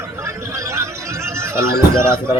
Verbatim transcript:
Kan mengejar